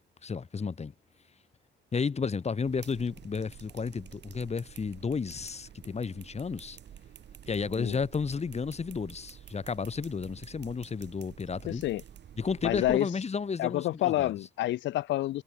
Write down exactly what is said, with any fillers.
sei lá, que eles mantêm. E aí, por exemplo, eu tava vendo o B F dois mil, B F quarenta e dois, o que é B F dois, que tem mais de vinte anos, e aí agora eles já estão desligando os servidores. Já acabaram os servidores, a não ser que você monte um servidor pirata ali. Sim. E com o tempo, é, provavelmente eles vão... Eles é o que eu tô falando. Aí você tá falando dos